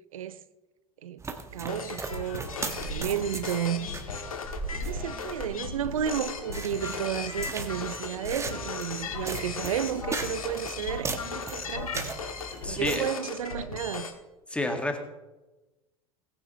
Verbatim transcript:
es eh, caótico, lento. No se puede, no, no podemos cubrir todas esas necesidades y, y aunque sabemos que eso no puede suceder, es muy frustrante, porque sí, no podemos hacer más nada. Sí, es re